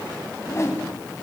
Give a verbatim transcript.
(no speech)